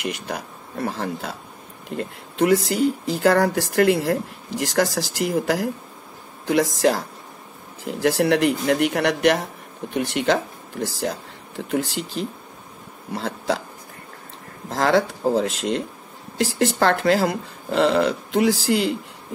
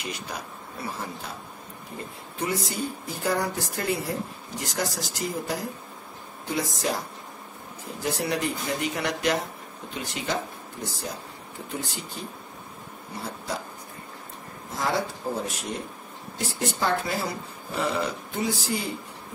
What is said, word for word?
विशेषता महानता। ठीक है, तुलसी ईकारांत स्त्रीलिंग है जिसका षष्ठी होता है तुलस्या। जैसे नदी, नदी का नद्या, तो तुलसी का तुलस्या। तो तुलसी की महत्ता। भारत वर्षे इस इस पाठ में हम तुलसी